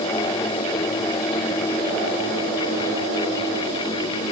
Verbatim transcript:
(no speech)